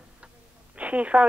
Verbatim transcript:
Chief, I